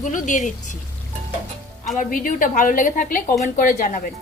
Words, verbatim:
গুলো দিয়ে দিচ্ছি। আমার ভিডিওটা ভালো লেগে থাকলে কমেন্ট করে জানাবেন।